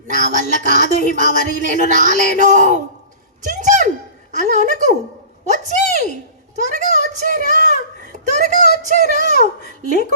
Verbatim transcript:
నా వల్ల కాదు హిమావరి, నేను రాలేను. చించాన్ అలా అనకు, వచ్చి త్వరగా వచ్చేరా, త్వరగా వచ్చేరా. లేకు